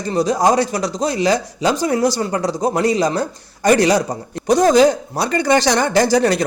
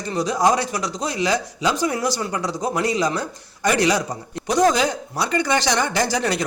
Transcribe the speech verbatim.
போது ஆவரேஜ் பண்றதுக்கோ இல்ல lump sum investment பண்றதுக்கோ மணி இல்லாம ஐடியலா இருப்பாங்க. பொதுவாக மார்க்கெட் கிராஷ் ஆனா டேஞ்சர் நினைக்கிறோம்.